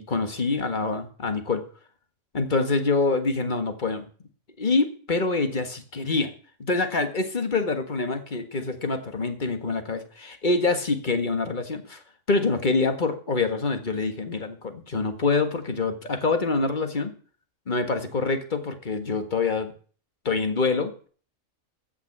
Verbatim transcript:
conocí a la a Nicole. Entonces yo dije, no, no puedo. Y, pero ella sí quería. Entonces acá, este es el verdadero problema que, que es el que me atormenta y me come la cabeza. Ella sí quería una relación, pero yo no quería por obvias razones. Yo le dije, mira, Nicole, yo no puedo porque yo acabo de terminar una relación, no me parece correcto porque yo todavía estoy en duelo